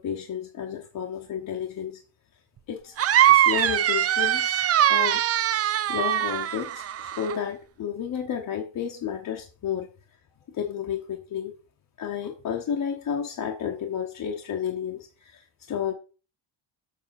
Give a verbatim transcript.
patience as a form of intelligence. It's slow rotations and long orbits, so that moving at the right pace matters more than moving quickly. I also like how Saturn demonstrates resilience. Storms